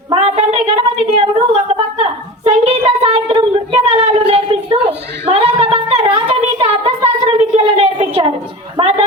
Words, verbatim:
మా తండ్రి గణపతి దేవుడు ఒక పక్క సంగీత సాహిత్యం నృత్య కళలు నేర్పిస్తూ మరొక పక్క రాజనీతి అర్థశాస్త్ర విద్యలు నేర్పించారు. మా